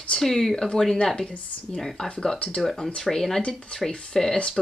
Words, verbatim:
to avoiding that because, you know, I forgot to do it on three and I did the three first